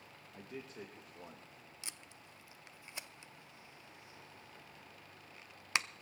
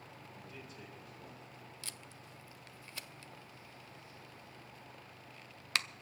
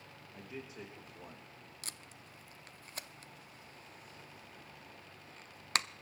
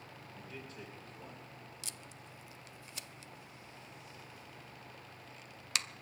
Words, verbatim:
I did take it one.